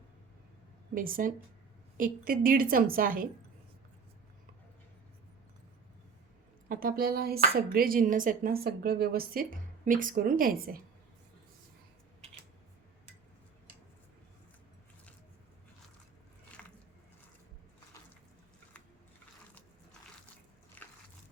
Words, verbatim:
बेसन एक ते दीड चमचा आहे. आता आपल्याला हे सगळे जिन्नस आहेत ना सगळं व्यवस्थित मिक्स करून घ्यायचं आहे.